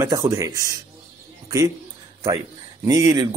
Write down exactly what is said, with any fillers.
ما تاخدهاش. اوكي طيب نيجي للجزء